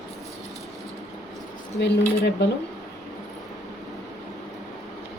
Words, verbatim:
వెల్లుల్లి రెబ్బలు,